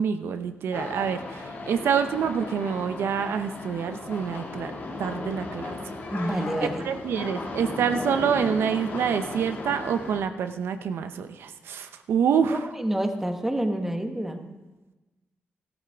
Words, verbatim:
conmigo, literal. A ver, esta última porque me voy ya a estudiar sin adelantar de la clase. Vale, ¿Qué vale. prefieres? ¿Estar solo en una isla desierta o con la persona que más odias? Uf, Uy, no, estar sola en una isla.